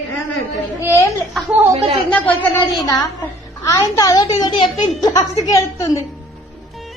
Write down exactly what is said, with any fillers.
ఏం ఒక చిన్న క్వశ్చన్ అడిగినా ఆయనతో అదొకటి ఇదొకటి చెప్పి లాస్ట్కి వెళ్తుంది.